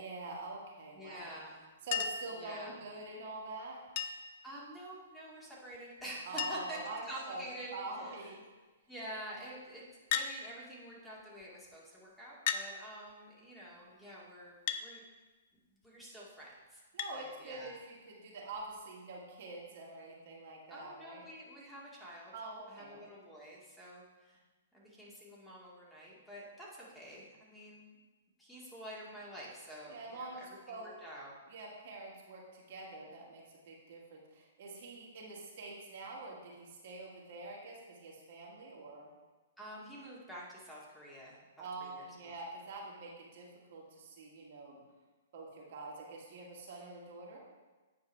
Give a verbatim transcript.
Yeah, okay, wow. Yeah. So it's still Yeah. going good and all that? Um, no, no, we're separated. Oh, It's I'm so complicated. sorry. Yeah, it it I mean, everything worked out the way it was supposed to work out, but, um, you know, yeah, we're we're we're still friends, No, but it's good yeah. if you could do that. Obviously, no kids or anything like Oh, that, no, right? we we have a child. Oh, I have a okay. little boy, so I became single mom overnight, but that's okay. I mean, he's the light of my life, so, Yeah, as you know, long as everything worked both out. yeah, parents work together, that makes a big difference. Is he in the States now, or did he stay over there, I guess, 'cause he has family, or Um, he moved back to South Korea about three Oh, years ago. yeah, 'cause that would make it difficult to see, you know, both your guys. I guess, do you have a son or a daughter?